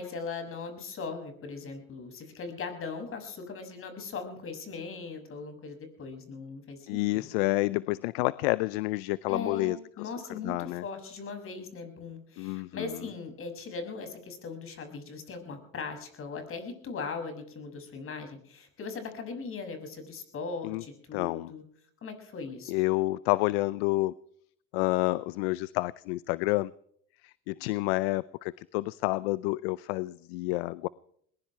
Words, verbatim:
mas ela não absorve, por exemplo, você fica ligadão com açúcar, mas ele não absorve um conhecimento, alguma coisa depois, não faz sentido. Isso, é, e depois tem aquela queda de energia, aquela É, moleza que o nossa, açúcar dá, muito né. forte de uma vez, né, bum. Mas Uhum. assim, eh, tirando essa questão do chá verde, você tem alguma prática ou até ritual ali que mudou sua imagem? Porque você é da academia, né, você é do esporte e Então, tudo. Como é que foi isso? eu estava olhando, hã, os meus destaques no Instagram, e tinha uma época que todo sábado eu fazia